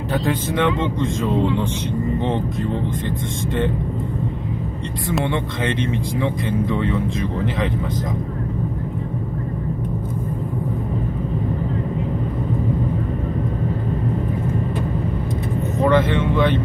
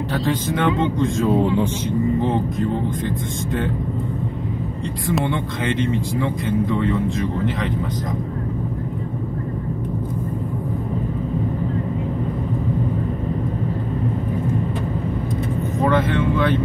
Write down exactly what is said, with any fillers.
立科牧場の信号機を右折していつもの帰り道の県道よんじゅうごうに入りました。ここら辺は今